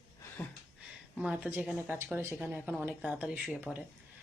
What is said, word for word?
মা তো যেখানে কাজ করে সেখানে এখন অনেক তাড়াতাড়ি শুয়ে পড়ে।